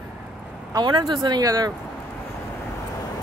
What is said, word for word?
I wonder if there's any other